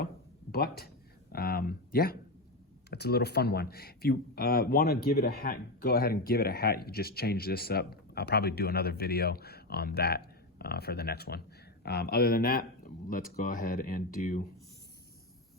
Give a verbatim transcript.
But um, yeah, that's a little fun one. If you uh, want to give it a hat, go ahead and give it a hat. You can just change this up. I'll probably do another video on that uh, for the next one. Um, other than that, let's go ahead and do